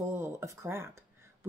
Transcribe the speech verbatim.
full of crap.